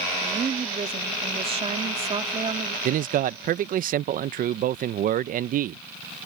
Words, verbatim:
The moon had risen and was shining softly on the... Then is God perfectly simple and true both in word and deed.